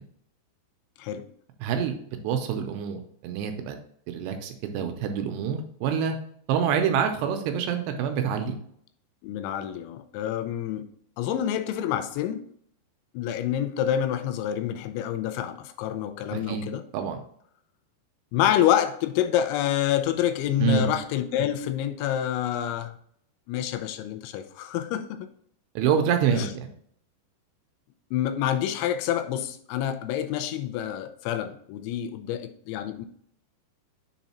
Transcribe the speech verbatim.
حلو. هل بتوصّل الأمور إن هي تبقى تريلاكس كده وتهدّي الأمور، والّا طالما هو عِلِي معاك خلاص يا باشا أنت كمان بتعلّيه؟ بنعلّي آه. آمم، أظن إن هي بتفرق مع السِن، لإن أنت دايمًا وإحنا صغيرين بنحب أوي ندافع عن أفكارنا وكلامنا أكيد، وكده. طبعًا. مع الوقت بتبدأ تُدرِك إن إمم. راحة البال في إن أنت ماشي يا باشا اللي أنت شايفه. اللي هو بتريّح دماغك يعني. م ما عنديش حاجة اكسبها بُص، أنا بقيت ماشي ب فعلًا ودي قُدّا يعني م